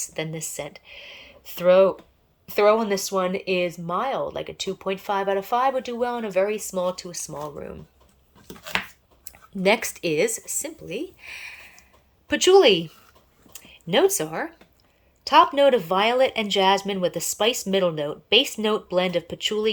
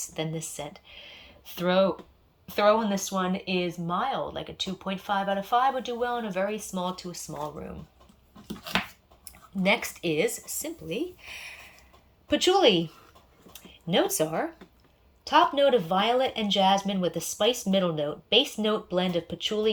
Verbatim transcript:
than this scent. Throw throw on this one is mild, like a two point five out of five would do well in a very small to a small room. Next is simply patchouli. Notes are top note of violet and jasmine with a spiced middle note, base note blend of patchouli